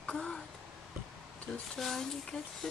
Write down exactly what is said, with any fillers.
God, just trying to get